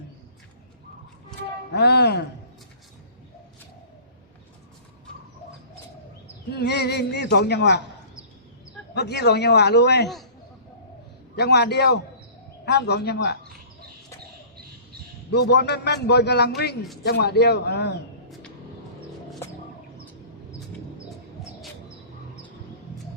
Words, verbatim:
นี่นี่นี่สองจังหวะเมื่อกี้สองจังหวะรู้ไหมจังหวะเดียวห้ามสองจังหวะดูบอลแม่นๆบอลกำลังวิ่งจังหวะเดียวเออ